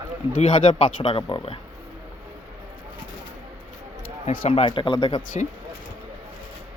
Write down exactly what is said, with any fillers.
দুই হাজার পাঁচশো টাকা পড়বে। নেক্সট আমরা একটা কালার দেখাচ্ছি,